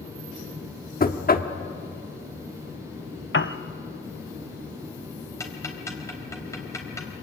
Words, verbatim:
(no speech)